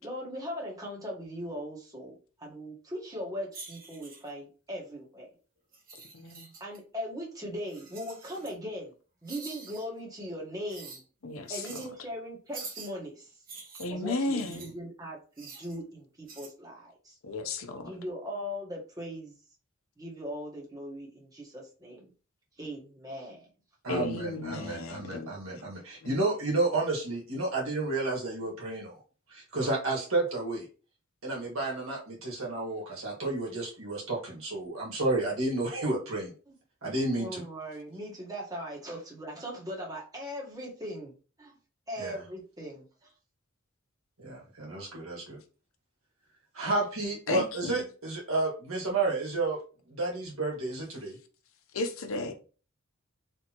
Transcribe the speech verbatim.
Lord, we have an encounter with you also, and we'll preach your word to people we find everywhere. And a week today, we will come again, giving glory to your name, yes, and even sharing testimonies. Amen. Of what you have to do in people's lives. Yes, Lord. Give you all the praise, give you all the glory in Jesus' name. Amen. Amen. Amen. Amen. Amen. Amen. You know, you know, honestly, you know, I didn't realize that you were praying on. Because I, I stepped away. And I may buy an app, me test and I walk. I thought you were just you were talking. So I'm sorry, I didn't know you were praying. I didn't mean Don't to. Don't worry. Me too. That's how I talk to God. I talk to God about everything. Everything. Yeah, yeah, yeah, that's good. That's good. Happy. Uh, is it? Is it? Uh, Mister Maria, is your daddy's birthday? Is it today? It's today.